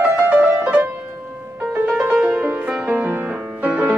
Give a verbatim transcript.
(no speech)